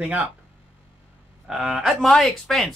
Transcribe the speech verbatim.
thing up uh, at my expense.